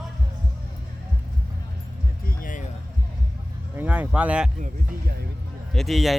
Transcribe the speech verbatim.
ที่ใหญ่เหรอยังไงปลาแหละที่ใหญ่ที่ใหญ่